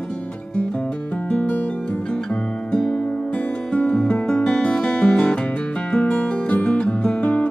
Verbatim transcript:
(no speech)